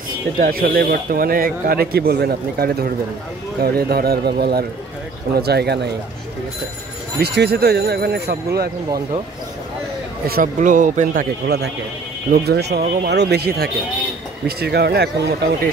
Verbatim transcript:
এটা আসলে বর্তমানে কারে কি বলবেন, আপনি কারে ধরবেন, কারে ধরার বা বলার কোনো জায়গা নাই। ঠিক আছে, বৃষ্টি হয়েছে তো এই জন্য এখানে সবগুলো এখন বন্ধ, সবগুলো ওপেন থাকে, খোলা থাকে, লোকজনের সমাগম আরও বেশি থাকে বৃষ্টির কারণে। এখন মোটামুটি